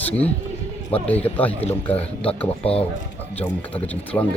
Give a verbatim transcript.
Ski, but they get a kilom ka, Dakabapao, Jom Katagajim Trang,